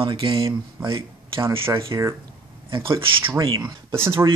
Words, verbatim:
on a game like Counter-Strike here and click stream. But since we're